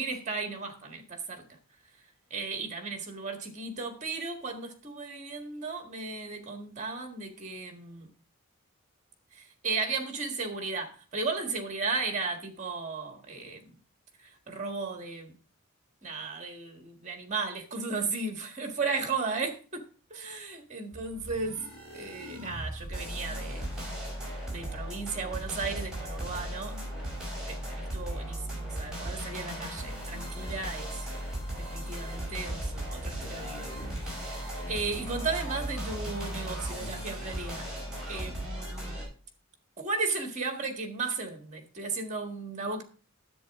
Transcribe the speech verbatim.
está ahí nomás también, está cerca. Eh, y también es un lugar chiquito, pero cuando estuve viviendo me de- contaban de que mm, eh, había mucha inseguridad. Pero igual la inseguridad era tipo eh, robo de, nada, de, de animales, cosas así, fuera de joda, ¿eh? Entonces, eh, nada, yo que venía de, de provincia de Buenos Aires, de conurbano, este, estuvo buenísimo. O sea, poder salir a la calle tranquila es definitivamente un- otro estilo de vida. Eh, y contame más de tu negocio, de la fiambrería. Eh, ¿Cuál es el fiambre que más se vende? Estoy haciendo una boca.